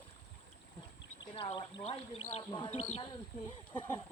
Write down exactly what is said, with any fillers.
Kinawat buhay, di ba? Bawal ang talon.